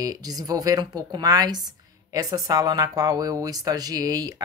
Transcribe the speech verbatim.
desenvolver um pouco mais essa sala na qual eu estagiei